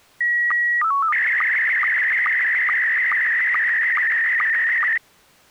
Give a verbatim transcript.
(no speech)